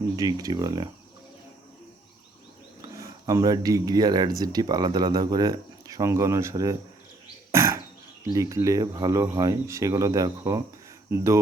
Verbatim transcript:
Degree বলে। আমরা degree আর adjective আলাদা আলাদা করে সংজ্ঞা অনুসারে লিখলে ভালো হয়। সেগুলো দেখো। দো